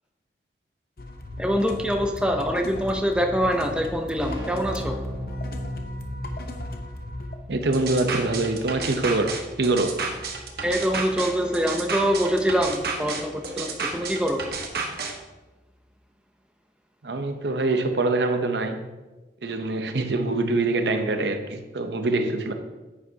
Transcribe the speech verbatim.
এ বন্ধু, কি অবস্থা? অনেকদিন তোমার সাথে দেখা হয় না, তাই ফোন দিলাম। কেমন আছো? এই তো বন্ধু, আছি ভালোই। তোমার কি খবর? কি করো? এই তো বন্ধু, চলতেছে। আমি তো বসেছিলাম, পড়াশোনা করছিলাম। তো তুমি কি করো? আমি তো ভাই এসব পড়ালেখার মধ্যে নাই। এই জন্য এই যে মুভি টুভি দেখে টাইম কাটে আর কি, তো মুভি দেখতেছিলাম।